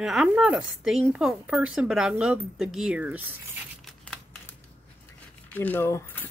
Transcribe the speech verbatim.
Now, I'm not a steampunk person, but I love the gears. You know,